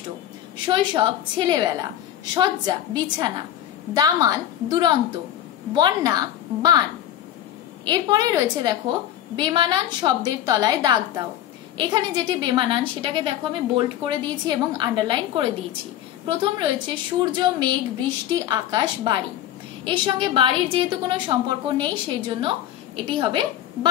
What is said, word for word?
শৈশব ছেলেবেলা, শয্যা বিছানা, দামাল দুরন্ত, বন্যা বান। এরপরে রয়েছে দেখো বেমানান শব্দের তলায় দাগ দাও। এখানে যেটি বেমানান সেটাকে দেখো আমি বোল্ড করে দিয়েছি এবং আন্ডারলাইন করে দিয়েছি। প্রথম রয়েছে সূর্য, মেঘ, বৃষ্টি, আকাশ, বাড়ি। এর সঙ্গে বাড়ির যেহেতু কোনো সম্পর্ক নেই সেই জন্য এটি হবে